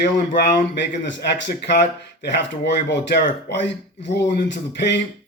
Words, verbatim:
Jaylen Brown making this exit cut. They have to worry about Derek White rolling into the paint.